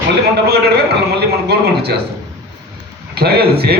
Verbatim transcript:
మళ్ళీ మన డబ్బులు కట్టడమే మళ్ళీ మళ్ళీ మన గవర్నమెంట్ చేస్తాం. అట్లాగే సేమ్